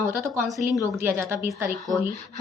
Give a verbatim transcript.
होता तो काउंसलिंग रोक दिया जाता बीस तारीख को ही।